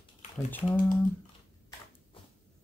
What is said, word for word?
팔천